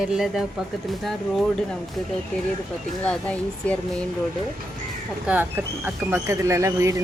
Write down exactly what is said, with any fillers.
எல்லாம் பக்கத்தில் தான் ரோடு நமக்கு தெரியுது பார்த்தீங்களா, அதுதான் ஈசிஆர் மெயின் ரோடு. அக்கா அக்க அக்கம் பக்கத்துலலாம் வீடு